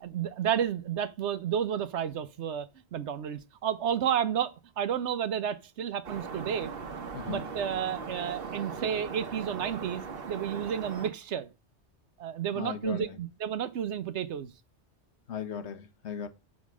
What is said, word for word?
And th- that is that was those were the fries of uh, McDonald's. Al- Although I'm not, I don't know whether that still happens today, but uh, uh, in say eighties or nineties, they were using a mixture. Uh, they were I not got it. using they were not using potatoes. I got it. I got.